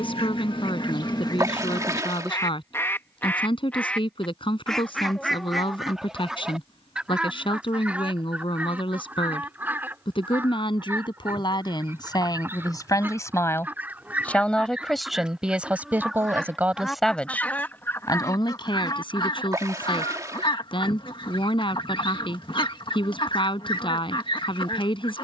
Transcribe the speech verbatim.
whisper of encouragement that reassured the childish heart, and sent her to sleep with a comfortable sense of love and protection, like a sheltering wing over a motherless bird. But the good man drew the poor lad in, saying, with his friendly smile, "Shall not a Christian be as hospitable as a godless savage?" and only cared to see the children safe. Then, worn out but happy, he was proud to die, having paid his